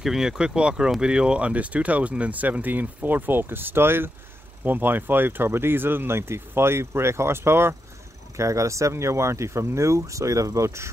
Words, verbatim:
Giving you a quick walk around video on this two thousand seventeen Ford Focus Style, one point five turbo diesel, ninety-five brake horsepower. The car got a seven year warranty from new, so you'd have about